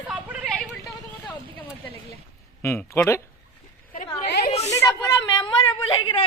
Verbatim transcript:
ସବୁଠୁ ଏଇ ବୁଲିଟା ମତେ ଅଧିକ ମଜା ଲାଗିଲା। ହୁଁ କୋଟେ? ଏଇ ବୁଲିଟା ପୁରା ମେମୋରେବଲ ହେଇକି